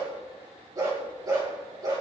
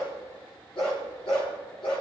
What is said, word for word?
(no speech)